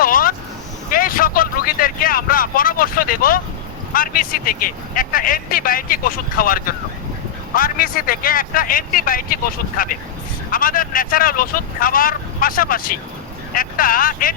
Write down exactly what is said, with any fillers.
এই সকল রোগীদেরকে আমরা পরামর্শ দেব ফার্মেসি থেকে একটা অ্যান্টিবায়োটিক ওষুধ খাওয়ার জন্য। ফার্মেসি থেকে একটা অ্যান্টিবায়োটিক ওষুধ খাবে। আমাদের ন্যাচারাল ওষুধ খাওয়ার পাশাপাশি একটা